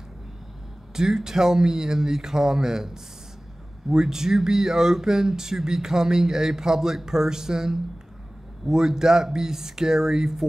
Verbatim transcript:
Do tell me in the comments, would you be open to becoming a public person? Would that be scary for